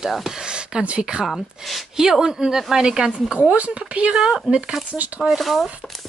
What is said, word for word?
da ganz viel Kram. Hier unten sind meine ganzen großen Papiere mit Katzenstreu drauf.